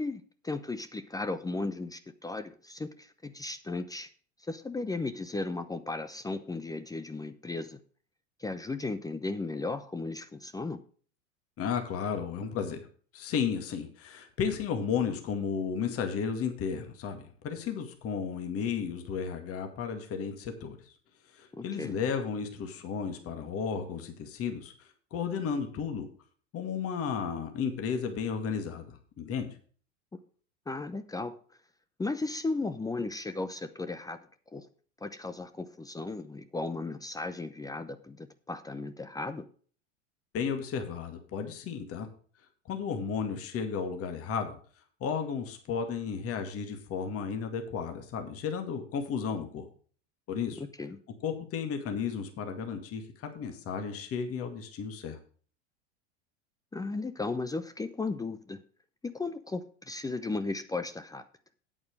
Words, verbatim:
Tento explicar hormônios no escritório, sinto que fica distante. Você saberia me dizer uma comparação com o dia a dia de uma empresa que ajude a entender melhor como eles funcionam? Ah, claro, é um prazer. Sim, assim, pensa em hormônios como mensageiros internos, sabe? Parecidos com e-mails do R H para diferentes setores. Ok, Eles levam instruções para órgãos e tecidos, coordenando tudo como uma empresa bem organizada, entende? ah, legal. Mas e se um hormônio chega ao setor errado do corpo? Pode causar confusão, igual uma mensagem enviada para o departamento errado? Bem observado, pode sim, tá? Quando o hormônio chega ao lugar errado, órgãos podem reagir de forma inadequada, sabe? Gerando confusão no corpo. Por isso, Ok. o corpo tem mecanismos para garantir que cada mensagem chegue ao destino certo. Ah, legal, mas eu fiquei com a dúvida. E quando o corpo precisa de uma resposta rápida?